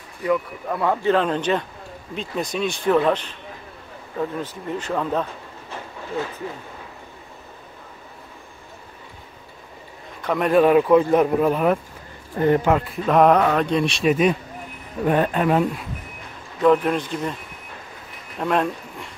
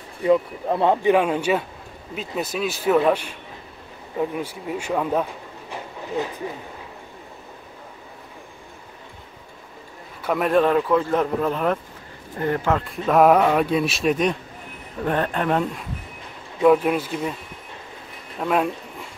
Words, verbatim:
yok ama bir an önce bitmesini istiyorlar. Gördüğünüz gibi şu anda evet, kameraları koydular buralara. E, park daha genişledi ve hemen gördüğünüz gibi hemen